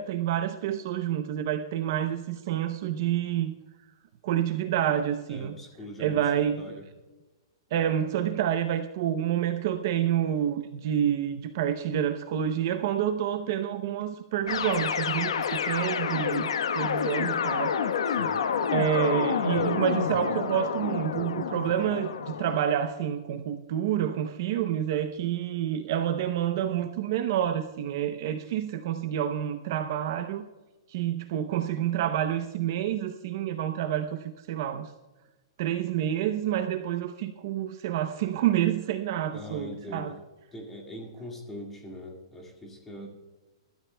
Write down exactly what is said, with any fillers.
tem várias pessoas juntas e vai ter mais esse senso de coletividade, assim. É, psicologia é, vai, é muito solitária. Vai, tipo, um momento que eu tenho de, de partilha da psicologia é quando eu tô tendo alguma supervisão. É, mas isso é algo que eu gosto muito. O problema de trabalhar assim com cultura, com filmes, é que é uma demanda muito menor, assim. É, é difícil você conseguir algum trabalho que, tipo, eu consigo um trabalho esse mês, assim, é um trabalho que eu fico, sei lá, uns três meses, mas depois eu fico, sei lá, cinco meses sem nada, ah, sobre, sabe? É, é inconstante, né? Acho que isso que é